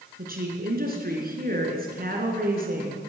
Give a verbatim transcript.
The key industry here is cattle raising.